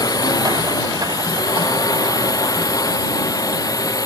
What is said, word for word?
(no speech)